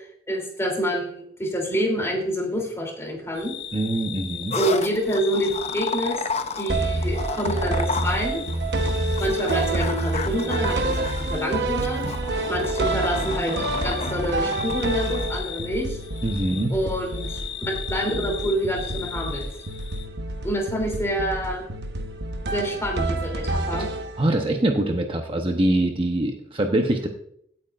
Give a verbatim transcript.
ist, dass man sich das Leben eigentlich wie so ein Bus vorstellen kann. Mhm. Und jede Person, die du begegnest, die, die kommt in dein Bus rein. Manchmal bleibt sie einfach eine Stunde, manchmal einfach lange drüber. Manche hinterlassen halt ganz tolle Spuren in der Bus, andere nicht. Mhm. Und manche bleiben drin, obwohl du die gar nicht drin haben willst. Und das fand ich sehr, sehr spannend, diese Metapher. Ah, oh, das ist echt eine gute Metapher. Also die, die verbildlichte